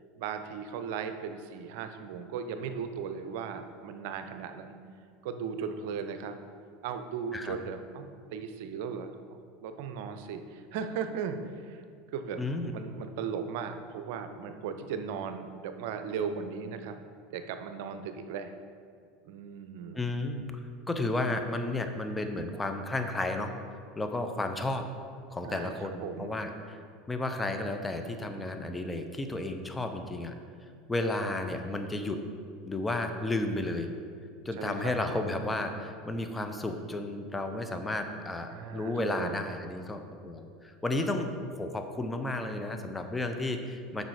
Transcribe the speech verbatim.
บางทีเขาไลฟ์เป็น สี่ห้า ชั่วโมงก็ยังไม่รู้ตัวเลยว่ามันนานขนาดนั้นก็ดูจนเพลินเลยครับเอ้าดูจนแบบเอ้าตีสี่แล้วเหรอเราต้องนอนสิ ก็แบบอืมมันมันตลกมากเพราะว่ามันควรที่จะนอนแบบว่าเร็วกว่านี้นะครับ แต่กลับมานอนดึกอีกแล้วอืมอืมก็ถือว่ามันเนี่ยมันเป็นเหมือนความคลั่งไคล้เนาะแล้วก็ความชอบของแต่ละคนครับผมเพราะว่าไม่ว่าใครก็แล้วแต่ที่ทำงานอดิเรกที่ตัวเองชอบจริงๆอะเวลาเนี่ยมันจะหยุดหรือว่าลืมไปเลยจนใช่ใช่ทำให้เราแบบว่ามันมีความสุขจนเราไม่สามารถอ่ารู้เวลาได้อันนี้ก็โอ้โฮวันนี้ต้องโอ้โฮขอบคุณมากๆเลยนะสำหรับเรื่องที่มา